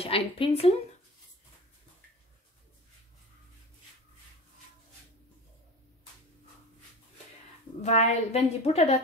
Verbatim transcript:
einpinseln. Weil wenn die Butter da